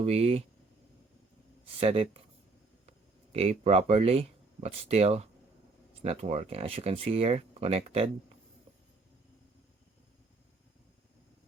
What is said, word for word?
we set it okay properly, but still it's not working. As you can see here, connected.